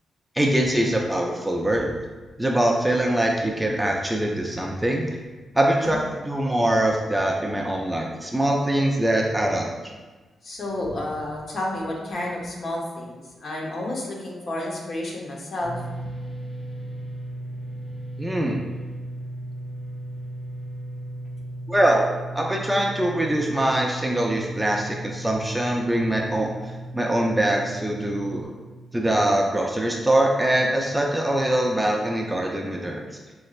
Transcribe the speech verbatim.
Agency is a powerful word. It's about feeling like you can actually do something. I've been trying to do more of that in my own life. Small things that add up. So, uh, tell me what kind of small things. I'm always looking for inspiration myself. Hmm. Well, I've been trying to reduce my single-use plastic consumption, bring my own my own bags to do to the grocery store, and I started a little balcony garden with herbs.